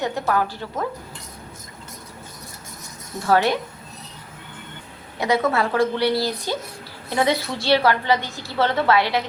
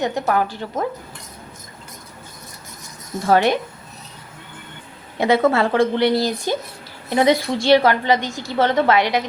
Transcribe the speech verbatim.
যাতে পাউরুটির উপর ধরে। এ দেখো ভালো করে গুলে নিয়েছি। এর মধ্যে সুজি আর কর্নফ্লাওয়ার দিয়েছি কি বলো তো, বাইরেটাকে